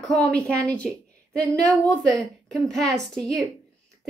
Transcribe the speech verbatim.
karmic energy, that no other compares to you.